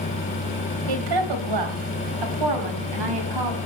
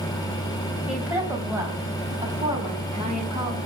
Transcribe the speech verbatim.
Kita tuh lah, aku orang mana kau